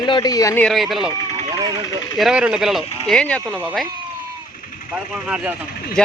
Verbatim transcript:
ఇంకోటి ఇవన్నీ ఇరవై పిల్లలు ఇరవై రెండు పిల్లలు ఏం చేస్తున్నావు బాబాయ్?